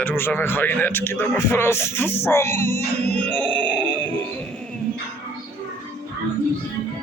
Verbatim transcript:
Różowe choineczki to po prostu są.